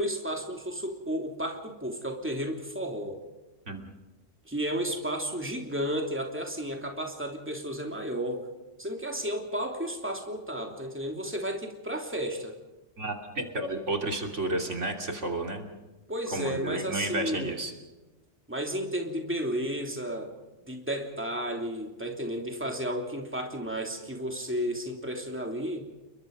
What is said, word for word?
um espaço como se fosse o, o Parque do Povo, que é o Terreiro do Forró. Uhum. Que é um espaço gigante, até assim, a capacidade de pessoas é maior. Sendo que assim, é o palco e o espaço montado, tá entendendo? Você vai tipo pra festa. Ah, tem outra estrutura assim, né, que você falou, né? Pois Como é, mas não investem assim, nisso. mas em termos de beleza, de detalhe, tá entendendo? De fazer algo que impacte mais, que você se impressione ali,